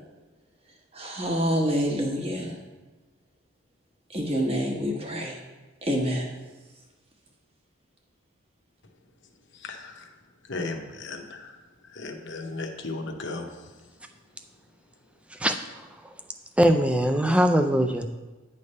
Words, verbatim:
Hallelujah. In your name we pray. Amen. Amen. Amen. Nick, you want to go? Amen. Hallelujah.